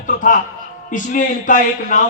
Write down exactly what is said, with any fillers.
तो था, इसलिए इनका एक नाम